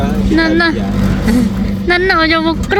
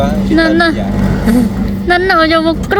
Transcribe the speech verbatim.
ನನ್ನ ನನ್ನ ಅಯ್ಯೋ ಮಕ್ಕಳು